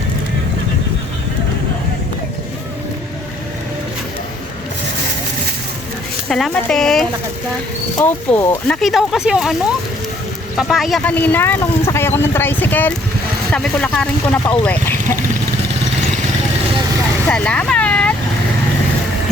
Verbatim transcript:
Salamat eh. Opo. Nakita ko kasi yung ano, papaya kanina nung sakay ako ng tricycle. Sabi ko lakarin ko na pa uwi. Salamat.